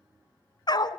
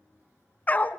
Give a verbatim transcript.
(no speech)